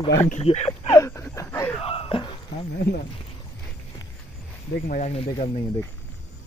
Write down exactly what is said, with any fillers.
भाग गया। हाँ मैं ना देख मजाक में देख अब नहीं है देख